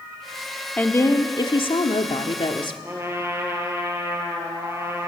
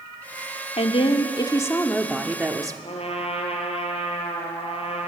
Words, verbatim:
And then, if he saw nobody that was